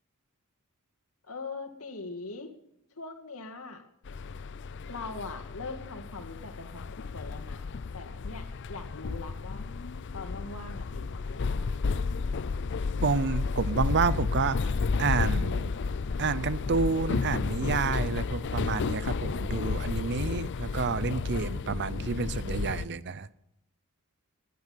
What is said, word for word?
เออตีช่วงเนี้ยเราอะเริ่มทำความรู้จักกับสาวสวยแล้วนะแต่เนี่ยอยากรู้ละว่าตอนว่างๆอะตีทำอะไรปงผมว่างๆผมก็อ่านอ่านการ์ตูนอ่านนิยายอะไรพวกประมาณเนี้ยครับผมดูอนิเมะแล้วก็เล่นเกมประมาณที่เป็นส่วนใหญ่ๆเลยนะฮะ